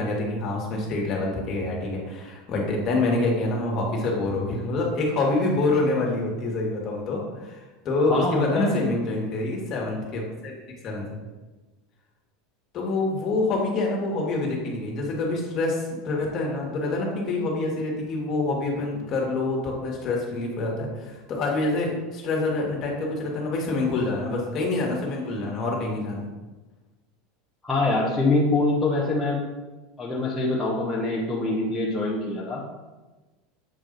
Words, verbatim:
कहते हैं कि हाँ, उसमें स्टेट लेवल तक गया, ठीक है। बट देन मैंने क्या किया ना, मैं हॉबी से बोर हो गया। मतलब एक हॉबी भी बोर होने वाली होती है, सही बताऊँ तो। तो हाँ उसके बाद मैंने मैं स्विमिंग ज्वाइन करी सेवन्थ के सिक्स सेवन्थ से। तो वो वो हॉबी क्या है ना, वो हॉबी अभी तक की नहीं गई। जैसे कभी स्ट्रेस रहता है ना, तो रहता है ना कि कई हॉबी ऐसी रहती है कि वो हॉबी अपन कर लो तो अपना स्ट्रेस रिलीफ हो जाता है। तो आज भी जैसे स्ट्रेस टाइप का कुछ रहता है ना भाई, स्विमिंग पूल जाना, बस कहीं नहीं जाना, स्विमिंग पूल जाना और कहीं नहीं जाना। हाँ यार, स्विमिंग पूल तो वैसे मैं, अगर मैं सही बताऊं तो मैंने एक दो महीने के लिए ज्वाइन किया था।